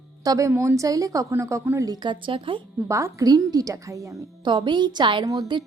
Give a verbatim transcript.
তবে মন চাইলে কখনো কখনো লিকার চা খাই বা গ্রিন টিটা খাই আমি। তবে এই চায়ের মধ্যে